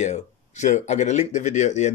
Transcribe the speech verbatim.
So I'm going to link the video at the end.